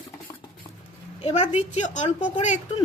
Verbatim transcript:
এবার দিচ্ছি অল্প করে একটু